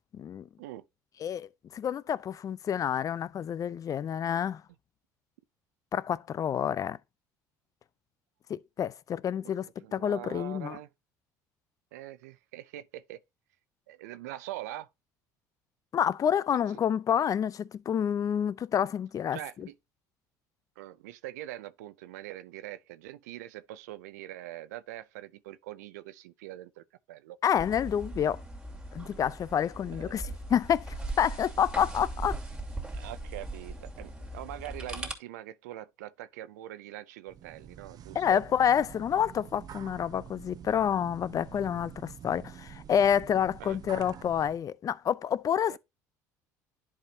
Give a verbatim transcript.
Mm, Mm. E secondo te può funzionare una cosa del genere? Per quattro ore? Sì, beh, se ti organizzi lo spettacolo prima. Allora, eh, una sola? Ma pure con un Sì. compagno, cioè tipo mm, tu te la Cioè, sentiresti. mi, eh, mi stai chiedendo appunto in maniera indiretta e gentile se posso venire da te a fare tipo il coniglio che si infila dentro il cappello. Eh, nel dubbio, ti piace fare il coniglio che si chiama il cappello? Ho capito. Eh, O magari la vittima che tu la- l'attacchi al muro e gli lanci i coltelli, no? Eh, Giusto? può essere, una volta ho fatto una roba così, però vabbè, quella è un'altra storia e te la racconterò Ok. poi. No, opp- oppure